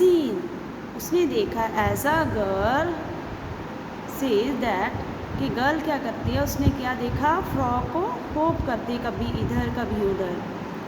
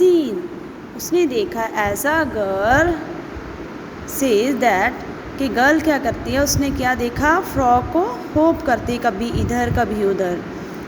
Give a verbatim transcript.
seen, उसने देखा ऐसा गर्ल सेज दैट, कि गर्ल क्या करती है, उसने क्या देखा, फ्रॉक को होप करती, कभी इधर कभी उधर।